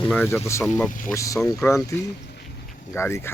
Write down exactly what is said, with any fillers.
মানে যত সম্ভব পৌষ সংক্রান্তি গাড়ি